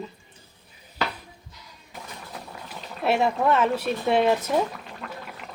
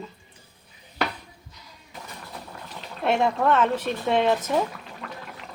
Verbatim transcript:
এই দেখো আলু সিদ্ধ হয়ে গেছে।